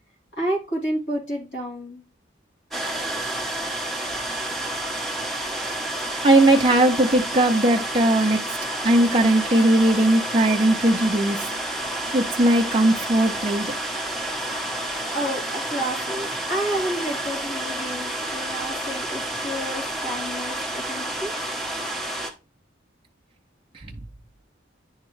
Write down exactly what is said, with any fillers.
I couldn't put it down. I might have to pick up that uh, next. I'm currently rereading Pride and Prejudice. It's my comfort read. Oh, a classic. I haven't read that in years. The author is just timeless, isn't she?